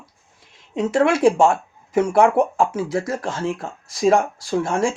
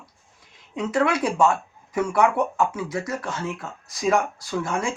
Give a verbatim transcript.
interval के बाद फिल्मकार को अपनी जटिल कहानी का सिरा सुलझाने